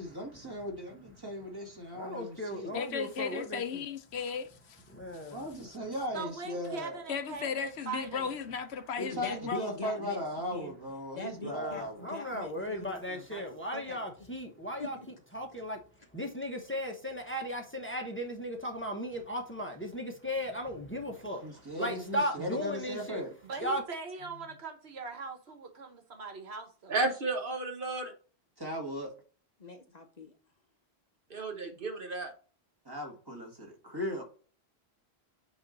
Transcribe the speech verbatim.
I'm saying with that. I'm just telling you with this shit. I don't, I don't care. Kendrick, Kendrick say he's scared. Man. I'm just saying y'all so ain't scared. Kevin, Kevin said that's his big bro. He's not gonna fight his big bro. Fight about an hour, bro. That's big. I'm not worried about that shit. Why do y'all keep? Why y'all keep talking like this? Nigga said send the Addy. I send the Addy. Then this nigga talking about me and Altamont. This nigga scared. I don't give a fuck. Like stop doing this shit. But y'all he said he don't want to come to your house. Who would come to somebody's house? Though? That shit overloaded. Ty would. Next topic. They was just giving it out. I would pull up to the crib.